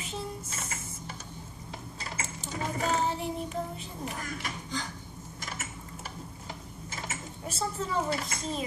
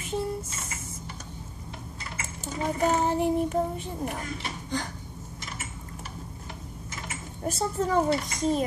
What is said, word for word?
Potions? Have I got any potions? No. There's something over here.